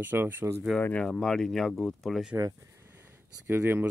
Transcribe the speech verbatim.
Zaczęło się zbierania malin, jagód po lesie. Stwierdziłem,